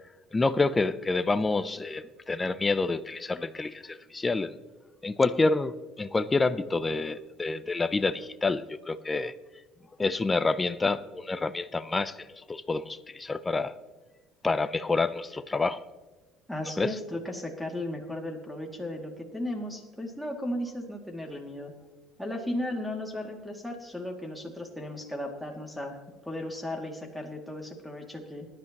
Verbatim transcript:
No creo que, que debamos eh, tener miedo de utilizar la inteligencia artificial en, en cualquier, en cualquier ámbito de, de- de la vida digital. Yo creo que es una herramienta, una herramienta más que nosotros podemos utilizar para, para mejorar nuestro trabajo. ¿No Así es, crees? toca sacarle el mejor del provecho de lo que tenemos y pues no, como dices, no tenerle miedo. A la final no nos va a reemplazar, solo que nosotros tenemos que adaptarnos a poder usarla y sacarle todo ese provecho que